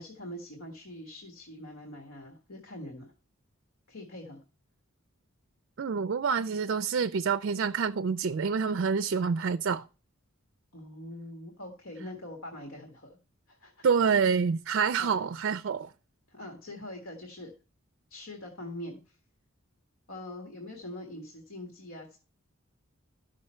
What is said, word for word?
是他们喜欢去市区买买买啊，就是看人嘛，可以配合。嗯，我爸爸其实都是比较偏向看风景的，因为他们很喜欢拍照。哦，OK，那个我爸妈应该很合。对，还好还好。嗯，最后一个就是吃的方面，呃，有没有什么饮食禁忌啊？